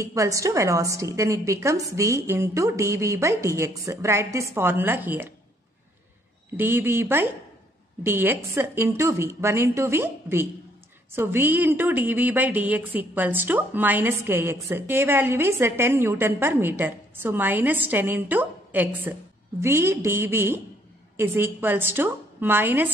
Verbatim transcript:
equals to velocity. Then it becomes V into dV by dx. Write this formula here. dV by dx into V. one into V, V. So V into dV by dx equals to minus kx. K value is ten Newton per meter. So minus ten into x. V dV is equals to minus